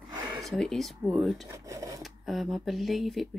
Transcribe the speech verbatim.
So it is wood. Um, I believe it was